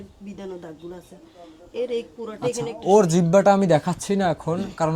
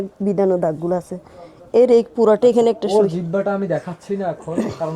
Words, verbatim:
বিধানো দাগগুলো আছে এর এই পুরোটা এখানে একটা ওর জিহ্বাটা আমি দেখাচ্ছি না এখন কারণ